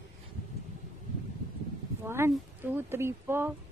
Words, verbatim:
One, two, three, four.